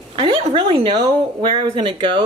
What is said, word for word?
I didn't really know where I was gonna go.